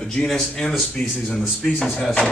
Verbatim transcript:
the genus and the species, and the species has